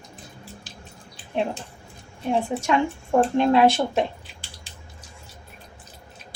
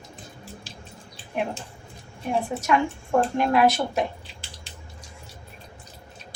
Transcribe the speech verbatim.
हे बघा, हे असं छान फोर्कने मॅश होतं आहे.